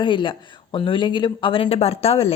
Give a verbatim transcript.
ഇല്ല. ഒന്നുമില്ലെങ്കിലും അവൻ എൻ്റെ ഭർത്താവല്ലേ.